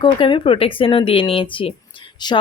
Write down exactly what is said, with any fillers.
ওকে আমি প্রোটেকশনও দিয়ে নিয়েছি।